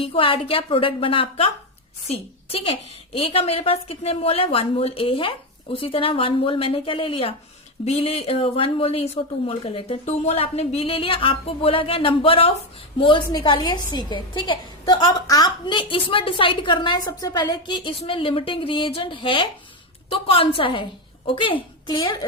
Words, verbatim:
B को add किया, product बना आपका सी। ठीक है, ए का मेरे पास कितने मोल है, वन मोल ए है, उसी तरह वन मोल मैंने क्या ले लिया, बी ले, वन मोल नहीं, इसको टू मोल कर लेते हैं, टू मोल आपने बी ले लिया। आपको बोला गया नंबर ऑफ मोल्स निकालिए सी के। ठीक है, तो अब आपने इसमें डिसाइड करना है सबसे पहले कि इसमें लिमिटिंग रिएजेंट है तो कौन सा है। Okay, clear.